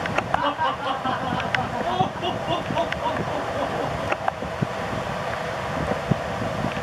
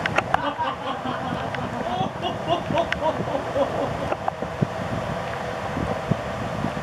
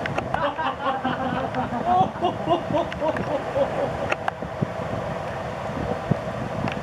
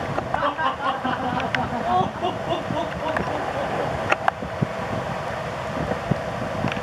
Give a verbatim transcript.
(no speech)